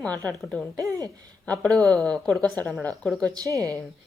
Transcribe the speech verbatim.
మాట్లాడుకుంటూ ఉంటే అప్పుడు కొడుకు వస్తాడు అన్నమాట. కొడుకు వచ్చి